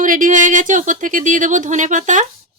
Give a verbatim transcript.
Ready হয়ে গেছে, উপর থেকে দিয়ে দেবো ধনেপাতা।